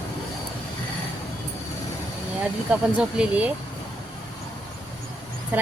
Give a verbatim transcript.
अद्विका पण झोपलेली आहे.